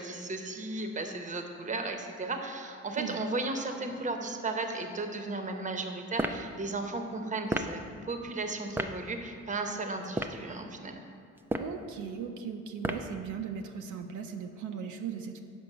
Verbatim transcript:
choisisse ceci et passer des autres couleurs et cetera. En fait, en Ouais. voyant certaines couleurs disparaître et d'autres devenir même majoritaires, les enfants comprennent que c'est la population qui évolue, pas un seul individu, hein, au final. OK, OK, OK. Ouais, c'est bien de mettre ça en place et de prendre les choses de cette